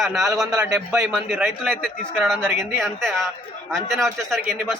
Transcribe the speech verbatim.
నాలుగు వందల డెబ్బై మంది రైతులైతే తీసుకురావడం జరిగింది. అంతే అంచనా వచ్చేసరికి ఎన్ని బస్సులు